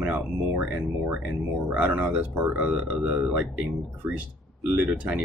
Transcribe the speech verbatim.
out more and more and more. I don't know if that's part of the, of the like increased little tiny